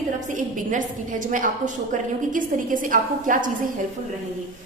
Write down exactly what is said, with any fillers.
तरफ से एक बिगनर्स किट है जो मैं आपको शो कर रही हूँ कि किस तरीके से आपको क्या चीजें हेल्पफुल रहेंगी।